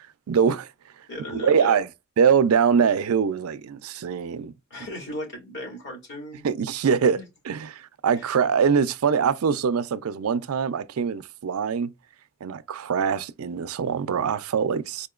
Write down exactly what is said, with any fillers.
The, w- Yeah, they're the way ninja. I fell down that hill was like insane. You're like a damn cartoon. Yeah. I cra and it's funny. I feel so messed up because one time I came in flying and I crashed into someone, bro. I felt like